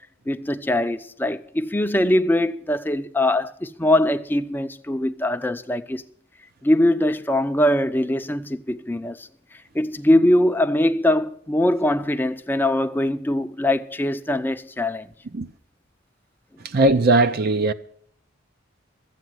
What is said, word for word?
with the cherish. Like if you celebrate the cel- uh, small achievements too with others, like it's give you the stronger relationship between us. It's give you a make the more confidence when we are going to like chase the next challenge. Exactly. Yeah.